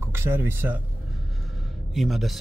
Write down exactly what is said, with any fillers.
Kog servisa ima da se